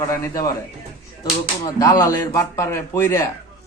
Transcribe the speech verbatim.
নিতে পারে, তবে কোনো দালালের বাটপারে পইরা